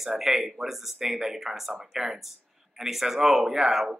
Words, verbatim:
said, hey, what is this thing that you're trying to sell my parents? And he says, oh yeah,